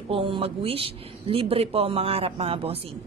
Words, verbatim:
Kung mag-wish, libre po mangarap mga bossing.